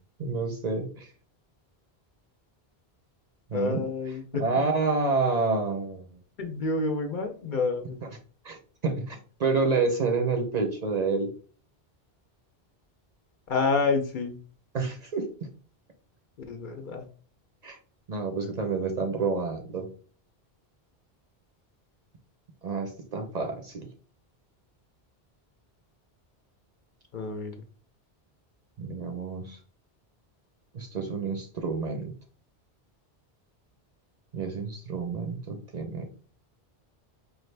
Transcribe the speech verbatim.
No sé. Ay, Ah, digo muy mal. No. pero le decían en el pecho de él. Ay, sí, es verdad. No, pues que también me están robando. Ah, esto está fácil. A ver. Digamos, esto es un instrumento. Y ese instrumento tiene